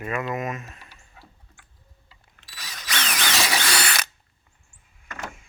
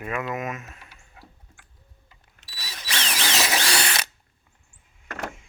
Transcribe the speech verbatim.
The other one.